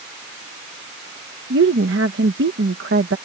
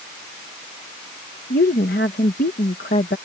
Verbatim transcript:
You didn't have him beat me, Cred, but